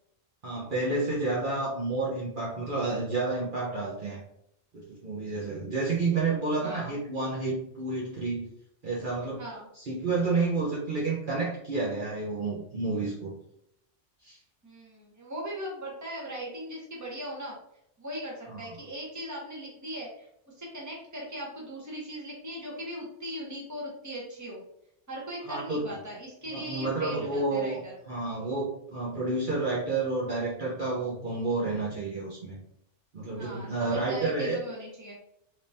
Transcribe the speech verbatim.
हाँ, पहले से ज्यादा मोर इम्पैक्ट, मतलब ज्यादा इम्पैक्ट डालते हैं कुछ कुछ मूवीज। जैसे जैसे कि मैंने बोला था ना, hit one, hit to, hit three, ऐसा मतलब हाँ। सीक्वल तो नहीं बोल सकते, लेकिन कनेक्ट किया गया है वो मूवीज को। हम्म वो भी बहुत बढ़ता है, राइटिंग जिसकी बढ़िया हो ना, वो ही कर सकता है कि हाँ। एक चीज आपने लिख दी है, उससे कनेक्ट करके आपको दूसरी चीज लिखनी है जो कि भी उतनी यूनिक हो और उतनी अच्छी हो। हर कोई हाँ कर तो नहीं पाता, इसके लिए म- ये मतलब फेल हो जाते हैं वो, राइटर। हाँ वो प्रोड्यूसर राइटर और डायरेक्टर का वो कॉम्बो रहना चाहिए उसमें। मतलब जो हाँ, समझदारी राइटर है, तीनों में होनी चाहिए।